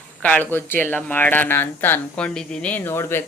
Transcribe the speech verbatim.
ಕಾಳುಗೊಜ್ಜು ಎಲ್ಲ ಮಾಡೋಣ ಅಂತ ಅಂದ್ಕೊಂಡಿದ್ದೀನಿ. ನೋಡಬೇಕು